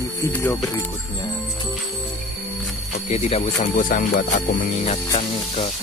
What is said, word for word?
video berikutnya. Oke, tidak bosan-bosan buat aku mengingatkan ke